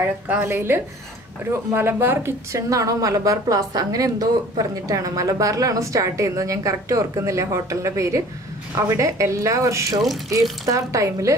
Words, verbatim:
മഴക്കാലയിൽ ഒരു മലബാർ കിച്ചൺ എന്നാണോ മലബാർ പ്ലാസ അങ്ങനെ എന്തോ പറഞ്ഞിട്ടാണ്, മലബാറിലാണോ സ്റ്റാർട്ട് ചെയ്യുന്നത്, ഞാൻ കറക്റ്റ് ഓർക്കുന്നില്ല ഹോട്ടലിൻ്റെ പേര്. അവിടെ എല്ലാ വർഷവും ഇഫ്താർ ടൈമിൽ